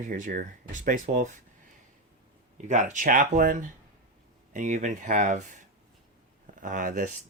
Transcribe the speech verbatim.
Here's your, your Space Wolf. You got a chaplain, and you even have uh, this